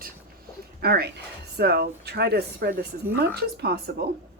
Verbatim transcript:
All right, so try to spread this as much as possible.